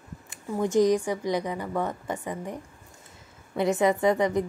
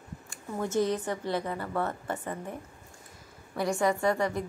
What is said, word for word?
मुझे ये सब लगाना बहुत पसंद है। मेरे साथ साथ अभी